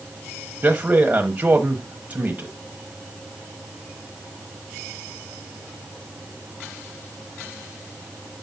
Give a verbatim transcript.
Jeffrey and Jordan to meet it.